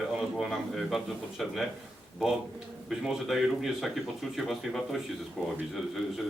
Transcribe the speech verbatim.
Ono było nam bardzo potrzebne, bo być może daje również takie poczucie własnej wartości zespołowi, że, że, że